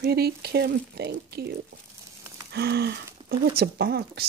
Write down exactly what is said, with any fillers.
Pretty Kim, thank you. Oh, it's a box.